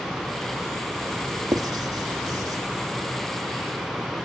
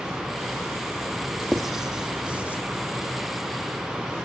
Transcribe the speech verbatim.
(no speech)